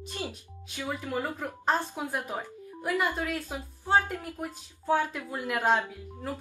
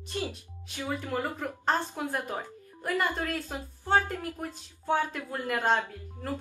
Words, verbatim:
cinci. Și ultimul lucru, ascunzători. În natură ei sunt foarte micuți și foarte vulnerabili. Nu